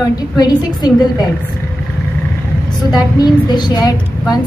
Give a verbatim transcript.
twenty-six single beds. So that means they shared one